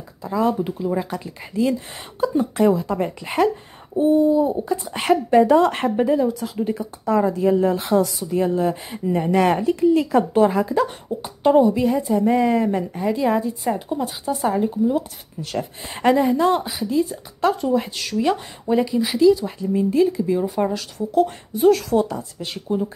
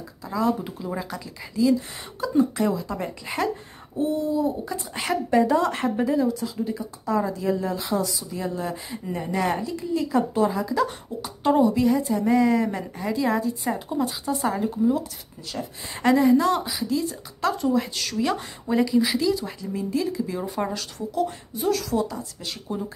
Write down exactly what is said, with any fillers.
التراب ودوك الورقات الكحلين وكتنقيوه طبيعه الحال. وكتحبذا حبذا لو تاخذوا ديك القطاره ديال الخاص وديال النعناع ديك اللي كدور هكذا وقطروه بها تماما. هذه غادي تساعدكم تختصر عليكم الوقت في التنشاف. انا هنا خديت قطرته واحد شويه ولكن خديت واحد المنديل كبير وفرشت فوقه زوج فوطات باش يكونوا